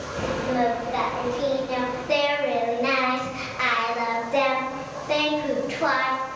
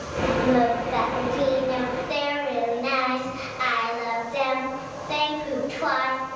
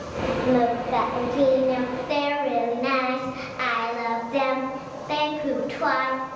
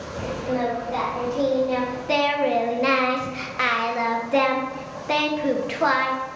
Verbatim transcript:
Look at the keynotes, they're really nice. I love them. They improve twice.